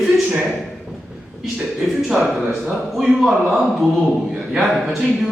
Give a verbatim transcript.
F üç ne? İşte F üç arkadaşlar o yuvarlağın dolu olduğu yer. Yani kaça gidiyor?